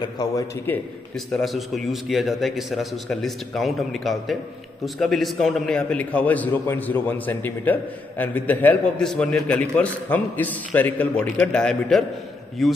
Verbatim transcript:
रखा हुआ है, ठीक है, किस तरह से उसको यूज़ किया जाता है, किस तरह से उसका लिस्ट काउंट हम निकालते हैं। तो उसका भी लिस्ट काउंट हमने यहाँ पे लिखा हुआ है zero point zero one centimetre. And with the help of this vernier callipers हम इस स्फेरिकल बॉडी का डायमीटर यूज